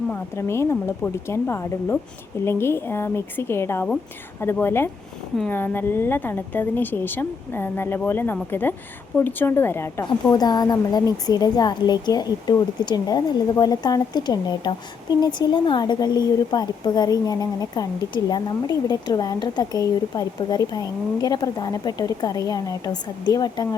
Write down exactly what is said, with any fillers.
മാത്രമേ നമ്മൾ പൊടിക്കാൻ പാടുള്ളൂ, ഇല്ലെങ്കിൽ മിക്സി കേടാവും. അതുപോലെ നല്ല തണുത്തതിന് ശേഷം നല്ലപോലെ നമുക്കിത് പൊടിച്ചുകൊണ്ട് വരാം കേട്ടോ. അപ്പോൾ ഇതാ നമ്മൾ മിക്സിയുടെ ജാറിലേക്ക് ഇട്ട് കൊടുത്തിട്ടുണ്ട്, നല്ലതുപോലെ തണുത്തിട്ടുണ്ട് കേട്ടോ. പിന്നെ ചില നാടുകളിൽ ഈ ഒരു പരിപ്പ് കറി ഞാൻ അങ്ങനെ കണ്ടിട്ടില്ല. നമ്മുടെ ഇവിടെ ട്രിവാൻഡ്രത്തൊക്കെ ഈ ഒരു പരിപ്പ് കറി ഭയങ്കര പ്രധാനപ്പെട്ട ഒരു കറിയാണ് കേട്ടോ. സദ്യ വട്ടങ്ങൾ